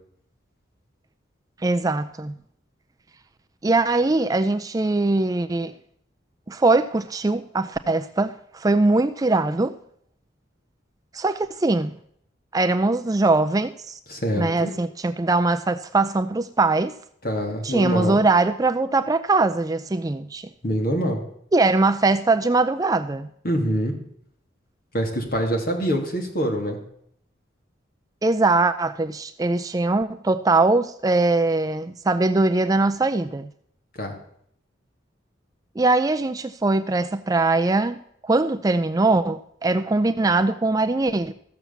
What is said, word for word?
Exato. E aí a gente foi, curtiu a festa, foi muito irado. Só que assim, éramos jovens, né? Certo. Assim, tinham que dar uma satisfação para os pais. Tá, Tínhamos normal. horário para voltar para casa dia seguinte. Bem normal. E era uma festa de madrugada. Uhum. Mas que os pais já sabiam que vocês foram, né? Exato, eles, eles tinham total é, sabedoria da nossa ida. Tá. E aí a gente foi para essa praia. Quando terminou, era o combinado com o marinheiro.